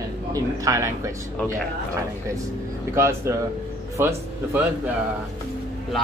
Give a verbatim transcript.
in Thai language. Okay. Yeah, Thai language. Because the first, the first uh,